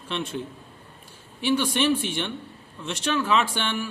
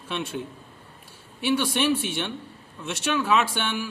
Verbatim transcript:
country. In the same season, Western Ghats and